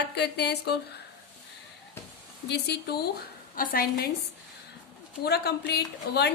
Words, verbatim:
बात करते हैं इसको जीसी टू असाइनमेंट्स पूरा कंप्लीट वन